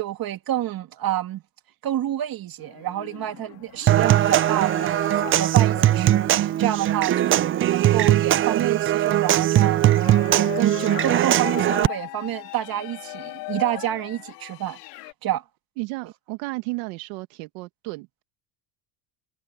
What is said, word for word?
就会更啊、嗯、更入味一些。然后另外它食量比较大的呢，和饭一起吃，这样的话就是能够也方便吸收，然后这样更就是更更方便吸收呗，也方便大家一起一大家人一起吃饭，这样。你这样，我刚才听到你说铁锅炖。